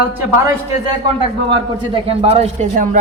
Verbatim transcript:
হচ্ছে বারো স্টেজে কন্টাক্ট ব্যবহার করছি। দেখেন বারো স্টেজে আমরা